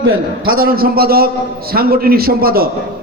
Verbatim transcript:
সাধারণ সম্পাদক, সাংগঠনিক সম্পাদক।